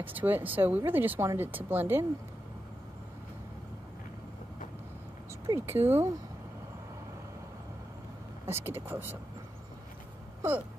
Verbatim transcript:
next to it, so we really just wanted it to blend in. It's pretty cool. Let's get a close-up.